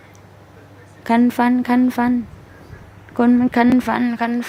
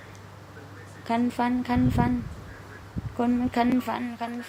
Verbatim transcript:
คันฟันคันฟันคนมันคันฟันคัน